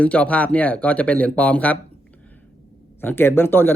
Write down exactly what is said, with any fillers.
ซึ่งเจ้าภาพเนี่ยก็จะเป็นเหรียญปลอมครับสังเกตเบื้องต้นกัน